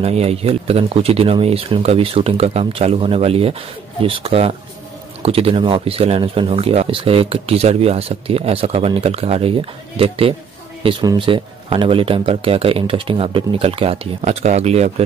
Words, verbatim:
नहीं आई है, लेकिन कुछ ही दिनों में इस फिल्म का भी शूटिंग का काम चालू होने वाली है, जिसका कुछ ही दिनों में ऑफिशियल अनाउंसमेंट होंगी। इसका एक टीजर भी आ सकती है, ऐसा खबर निकल के आ रही है। देखते हैं इस फिल्म से आने वाले टाइम पर क्या क्या इंटरेस्टिंग अपडेट निकल के आती है। आज का अगली अपडेट